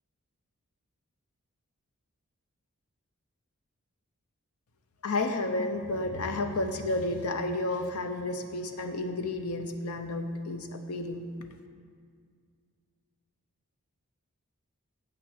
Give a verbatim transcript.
I haven't, but I have considered it. The idea of having recipes and ingredients planned out is appealing.